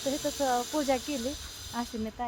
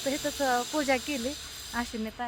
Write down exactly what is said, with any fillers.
तर इथंच पूजा केली अश्विनी ताई